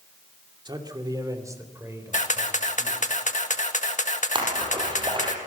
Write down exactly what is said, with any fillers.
Such were the events that preyed on Charles' future.